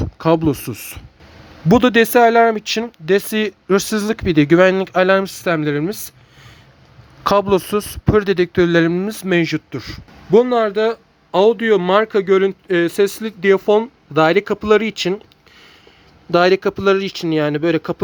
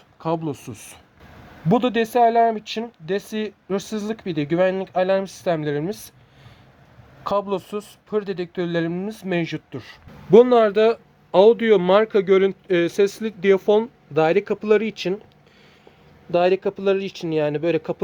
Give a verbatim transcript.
kablosuz. Bu da D E S I alarm için. D E S I hırsızlık bir de güvenlik alarm sistemlerimiz kablosuz pır dedektörlerimiz mevcuttur. Bunlarda audio marka görüntü e, sesli diyafon daire kapıları için daire kapıları için yani böyle kapı